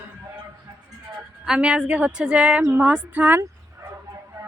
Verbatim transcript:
আমি আজকে হচ্ছে যে মহাস্থান